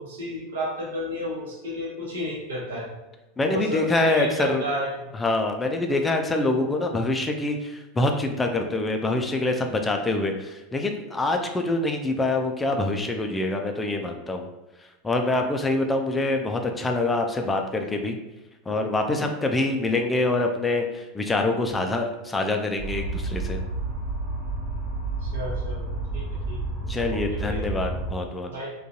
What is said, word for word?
उसी प्राप्त करनी है उसके लिए कुछ ही नहीं करता है। मैंने वो भी देखा समय है वेस्ट अक्सर करता है। हाँ, मैंने भी देखा है अक्सर लोगों को ना भविष्य की बहुत चिंता करते हुए, भविष्य के लिए सब बचाते हुए। लेकिन आज को जो नहीं जी पाया वो क्या भविष्य को जिएगा, मैं तो ये मानता हूँ। और मैं आपको सही बताऊँ, मुझे बहुत अच्छा लगा आपसे बात करके भी। और वापस हम कभी मिलेंगे और अपने विचारों को साझा साझा करेंगे एक दूसरे से। श्योर श्योर, ठीक है ठीक है। चलिए, ओके फिर। धन्यवाद बहुत बहुत। बाय।